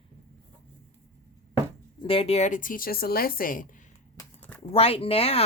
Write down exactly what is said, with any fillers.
They're there to teach us a lesson. Right now,